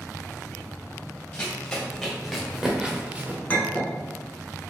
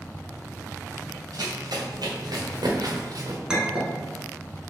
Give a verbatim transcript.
(no speech)